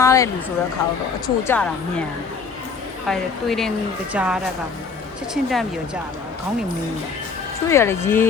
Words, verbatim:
အားတဲ့လူဆိုတဲ့ခါတော့အချိုကြတာမြန်အဲတွေ့တဲ့ကြားတက်ကချက်ချင်းတန်းပြီးတော့ကြာလာခေါင်းနေမူးချွေးရလေရေး